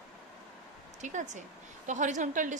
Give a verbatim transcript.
ঠিক আছে? তো হরিজন্টাল